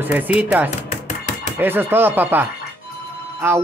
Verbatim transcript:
Lucecitas. Eso es todo, papá.